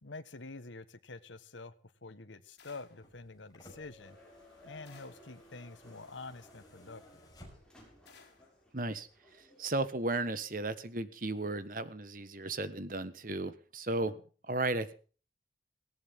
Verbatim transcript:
makes it easier to catch yourself before you get stuck defending a decision, and helps keep things more honest and productive. Nice. Self-awareness. Yeah, that's a good keyword. And that one is easier said than done too. So, all right. I th-